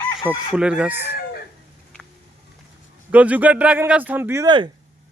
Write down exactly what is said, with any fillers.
সব ফুলের গাছ। গঞ্জুগার ড্রাগন গাছ থাম দিয়ে দেয়।